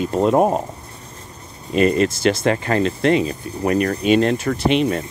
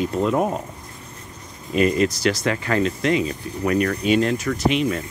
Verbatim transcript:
people at all. It's just that kind of thing. If, when you're in entertainment,